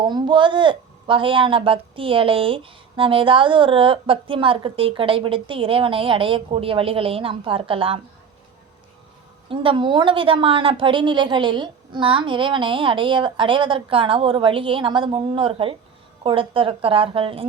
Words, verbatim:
ஒம்பது வகையான பக்திகளை நாம் ஏதாவது ஒரு பக்தி மார்க்கத்தை கடைபிடித்து இறைவனை அடையக்கூடிய வழிகளை நாம் பார்க்கலாம். இந்த மூணு விதமான படிநிலைகளில் நாம் இறைவனை அடைய அடைவதற்கான ஒரு வழியை நமது முன்னோர்கள் கொடுத்திருக்கிறார்கள்.